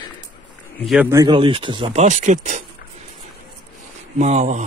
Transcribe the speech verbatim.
jedno igralište za basket, mala